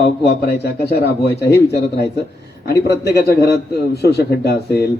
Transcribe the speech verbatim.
वापरायच्या, कशा राबवायच्या हे विचारत राहायचं. आणि प्रत्येकाच्या घरात शोषखड्डा असेल,